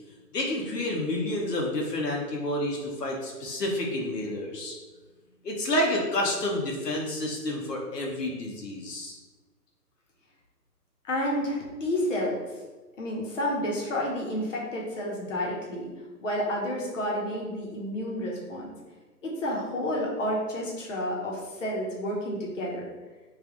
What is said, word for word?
They can create millions of different antibodies to fight specific invaders. It's like a custom defense system for every disease. And T cells. I mean, some destroy the infected cells directly, while others coordinate the immune response. It's a whole orchestra of cells working together.